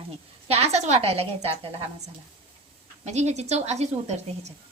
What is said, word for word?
आहे. हे असाच वाटायला घ्यायचा आपल्याला हा मसाला, म्हणजे ह्याची चव अशीच उतरते ह्याच्यात.